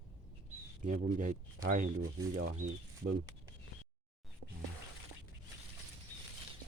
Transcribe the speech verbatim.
เนี่ยผมจะถ่ายให้ดูผมจะให้เบิ้ง